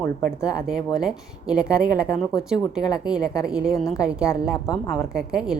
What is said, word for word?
ഉൾപ്പെടുത്തുക. അതേപോലെ ഇലക്കറികളൊക്കെ നമ്മൾ കൊച്ചു കുട്ടികളൊക്കെ ഇലക്കറി ഇലയൊന്നും കഴിക്കാറില്ല. അപ്പം അവർക്കൊക്കെ ഇല